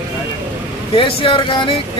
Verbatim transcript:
కేసీఆర్ కానీ